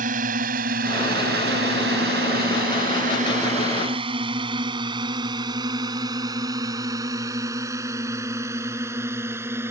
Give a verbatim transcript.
(no speech)